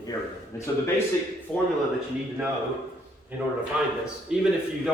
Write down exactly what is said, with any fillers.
area. And so the basic formula that you need to know in order to find this, even if you don't